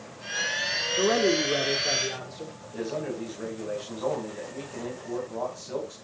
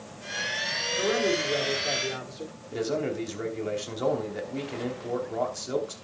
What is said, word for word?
So when are you ready for the answer? It is under these regulations only that we can import wrought silks